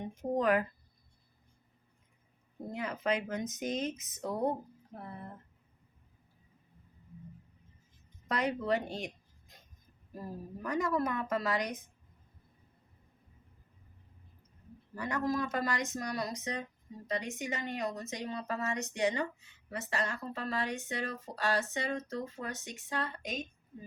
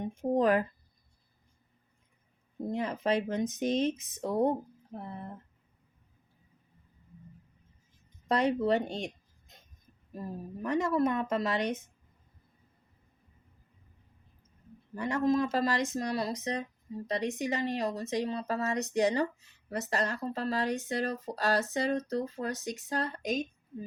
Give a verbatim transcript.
four. Nga, five and six. O, uh, five, one, eight. Mm, mana ako mga pamaris? Mana ako mga pamaris mga mausa? Parisi lang ninyo kung sa yung mga pamaris di ano. Basta ang akong pamaris zero, two, four, six, ha? eight.